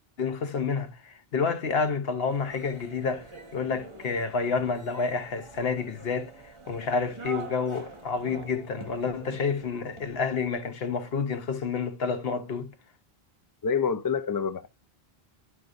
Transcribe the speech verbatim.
بنخصم منها. دلوقتي قعدوا يطلعوا لنا حجج جديدة، يقول لك غيرنا اللوائح السنة دي بالذات ومش عارف ايه، وجو عبيط جدا. ولا انت شايف ان الاهلي ما كانش المفروض ينخصم منه الثلاث نقط دول؟ زي ما قلت لك انا ما